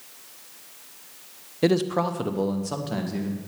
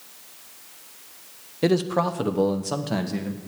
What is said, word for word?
It is profitable and sometimes even